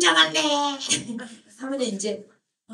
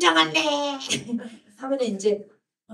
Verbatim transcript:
잡았네. 사모님 이제